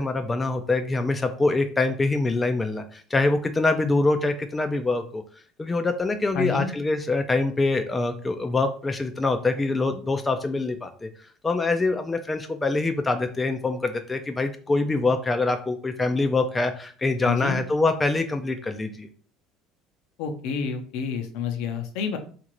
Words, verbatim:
हमारा बना होता है कि हमें सबको एक टाइम पे ही मिलना ही मिलना है, चाहे वो कितना भी दूर हो, चाहे कितना भी वर्क हो। क्योंकि हो जाता है ना, हाँ क्योंकि जी। आजकल के स टाइम पे अ, क्यो वर्क प्रेशर इतना होता है कि लो दोस्त आपसे मिल नहीं पाते। तो हम ऐसे ही अपने फ्रेंड्स को पहले ही बता देते हैं, इन्फॉर्म कर देते हैं कि भाई कोई भी वर्क है, अगर आपको कोई फैमिली वर्क है, कहीं हाँ जाना जी। है, तो वो आप पहले ही कंप्लीट कर लीजिए। ओके, ओके, समझ गया। सही बात।